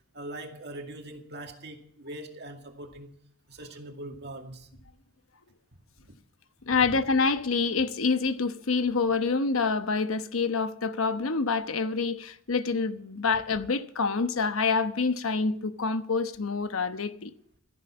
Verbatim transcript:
uh, like uh, reducing plastic waste and supporting sustainable brands. Uh, definitely, it's easy to feel overwhelmed uh, by the scale of the problem, but every little bi- a bit counts. Uh, I have been trying to compost more uh, lately.